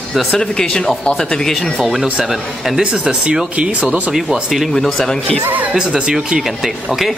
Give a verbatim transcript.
the certification of authentication for Windows seven. And this is the serial key, so those of you who are stealing Windows seven keys, this is the serial key you can take, okay?